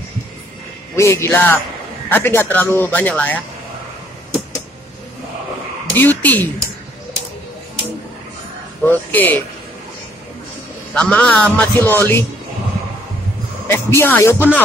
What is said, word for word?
Wih gila, tapi nggak terlalu banyak lah ya. Duty. Oke. Lama amat sih loli. F B I open up.